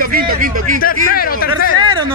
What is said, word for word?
Quinto, quinto, quinto, quinto. Tercero, tercero.